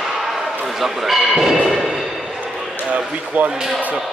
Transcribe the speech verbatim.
What is up with that? Uh, week one, we took